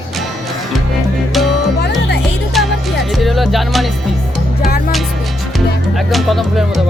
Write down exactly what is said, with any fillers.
তো বলো দাদা এই দুটো আমার কি আছে? এটা হলো জার্মান স্পিচ। জার্মান স্পিচ একদম কদম ফুলের মতো।